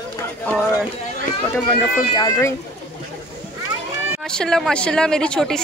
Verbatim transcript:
और what a wonderful gathering. माशाल्लाह माशाल्लाह मेरी छोटी